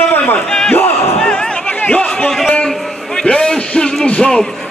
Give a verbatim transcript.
Yok! Yok! beş yüz mü son?